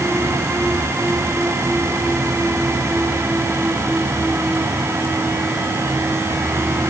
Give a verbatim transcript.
(no speech)